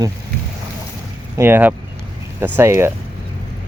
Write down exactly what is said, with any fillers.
นี่นะครับจะใส่กับ